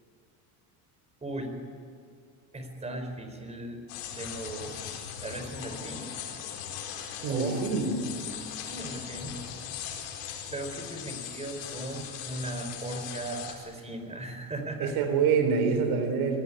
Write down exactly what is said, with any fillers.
Uy, está difícil de nuevo. Tal vez un delfín o sí, un delfín. Pero ¿qué si me quedo con una orca asesina? Esa es buena, y esa también era